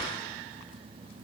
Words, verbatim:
(no speech)